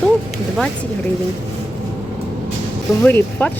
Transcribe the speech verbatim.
сто двадцять гривень. Виріб фарш